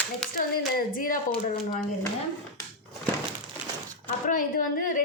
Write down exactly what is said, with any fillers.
Next வந்து இந்த jeera powder ஒன்று வாங்கியிருந்தேன். அப்புறம் இது வந்து